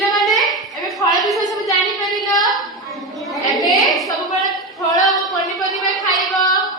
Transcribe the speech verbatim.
ମାନେ ଏବେ ଫଳ ବିଷୟ ସବୁ ଜାଣି ପାରିଲ। ଏବେ ସବୁବେଳେ ଫଳ ଓ ପନିପରିବା ଖାଇବ।